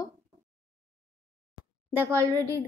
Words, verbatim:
দেখো অলরেডি